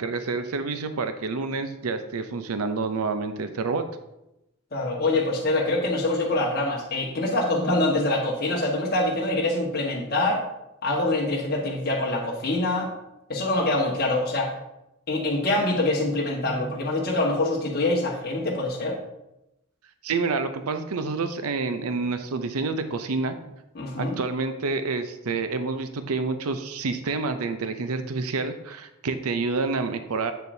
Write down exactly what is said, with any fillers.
regrese el servicio para que el lunes ya esté funcionando nuevamente este robot. Claro. Oye, pues Pedro, creo que nos hemos ido por las ramas. Eh, ¿Qué me estabas contando antes de la cocina? O sea, tú me estabas diciendo que querías implementar algo de la inteligencia artificial con la cocina. Eso no me queda muy claro. O sea, ¿en, en qué ámbito quieres implementarlo? Porque me has dicho que a lo mejor sustituíais a gente, ¿puede ser? Sí, mira, lo que pasa es que nosotros en, en nuestros diseños de cocina, uh-huh. actualmente este, hemos visto que hay muchos sistemas de inteligencia artificial que te ayudan a mejorar